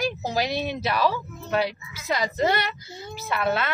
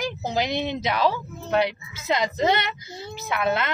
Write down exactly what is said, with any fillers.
Kung may hihindaw, vai pisa ze, pisa la.